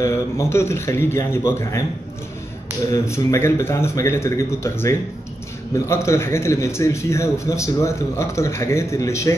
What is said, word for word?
منطقة الخليج يعني بوجه عام في المجال بتاعنا في مجال التدريب والتغذية من أكتر الحاجات اللي بنتسأل فيها، وفي نفس الوقت من أكتر الحاجات اللي شايف